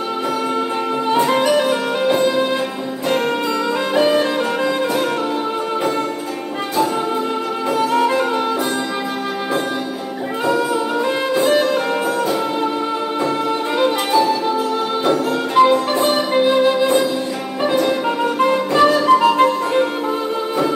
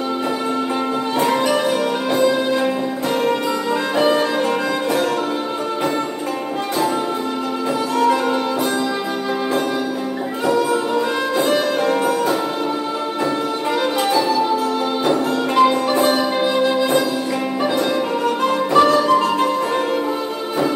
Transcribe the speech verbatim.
(no speech)